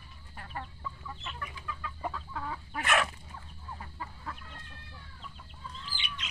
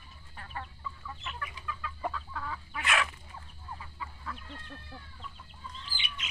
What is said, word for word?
(no speech)